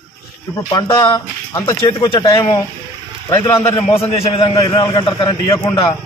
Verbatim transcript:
ఇప్పుడు పంట అంత చేతికొచ్చే టైము రైతులందరినీ మోసం చేసే విధంగా ఇరవై నాలుగు గంటల కరెంట్ ఇవ్వకుండా